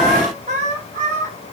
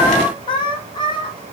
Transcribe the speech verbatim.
(no speech)